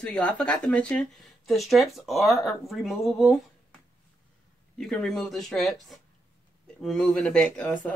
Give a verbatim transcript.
to y'all, I forgot to mention, the strips are removable. You can remove the strips, removing the back also.